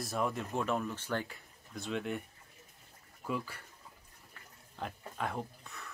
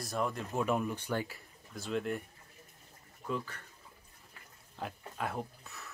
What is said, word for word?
This is how the go down looks like. This is where they cook. I, I hope